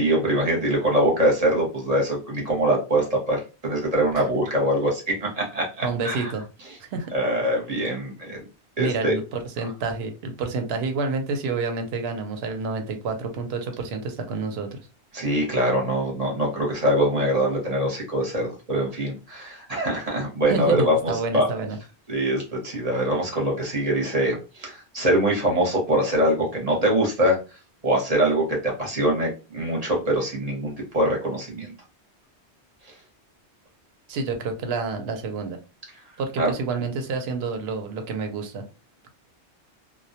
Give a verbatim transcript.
Sí, hombre, imagínate, y con la boca de cerdo, pues de eso, ni cómo la puedes tapar. Tendrías que traer una burka o algo así. Un besito. Ah, bien, eh, Mira, el este, porcentaje, el porcentaje igualmente sí obviamente ganamos, el noventa y cuatro punto ocho por ciento está con nosotros. sí, claro, no, no, no creo que sea algo muy agradable tener hocico de cerdo, pero en fin. Bueno, a ver, Está vamos, buena, está va. buena. Sí, está chida. A ver, vamos con lo que sigue. Dice, ser muy famoso por hacer algo que no te gusta o hacer algo que te apasione mucho, pero sin ningún tipo de reconocimiento. Sí, yo creo que la, la segunda, porque pues Ah, igualmente estoy haciendo lo, lo que me gusta.